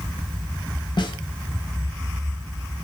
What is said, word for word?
(no speech)